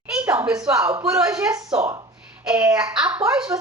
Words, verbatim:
Então, pessoal, por hoje é só. É, após você